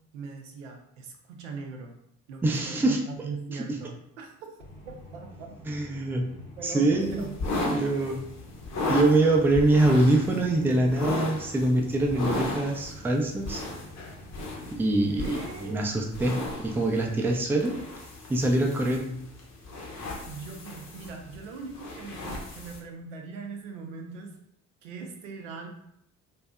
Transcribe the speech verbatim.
y me decía, escucha negro, lo que estás diciendo. Sí, yo, yo me iba a poner mis audífonos y de la nada se convirtieron en orejas falsas y, y me asusté y como que las tiré al suelo y salieron corriendo. Yo, mira, yo lo único que me, que me preguntaría en ese momento es, ¿qué serán